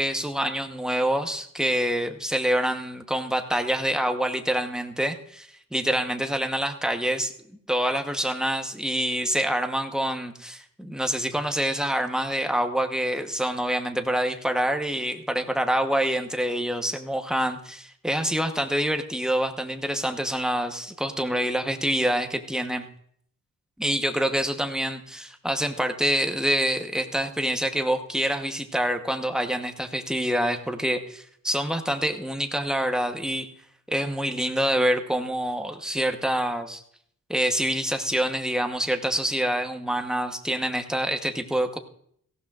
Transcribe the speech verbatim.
eh, sus años nuevos que celebran con batallas de agua literalmente. Literalmente salen a las calles todas las personas y se arman con, no sé si conoces esas armas de agua que son obviamente para disparar y para disparar agua y entre ellos se mojan. Es así bastante divertido, bastante interesante son las costumbres y las festividades que tiene. Y yo creo que eso también hacen parte de esta experiencia que vos quieras visitar cuando hayan estas festividades, porque son bastante únicas, la verdad, y es muy lindo de ver cómo ciertas eh, civilizaciones, digamos, ciertas sociedades humanas tienen esta, este tipo de, co-